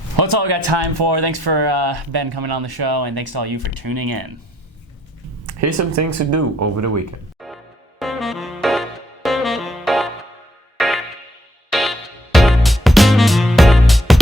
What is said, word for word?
Well, that's all we got time for. Thanks for uh, Ben coming on the show, and thanks to all you for tuning in. Here's some things to do over the weekend.